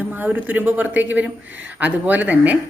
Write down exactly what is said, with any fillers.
ആ ഒരു തുരുമ്പ് പുറത്തേക്ക് വരും. അതുപോലെ തന്നെ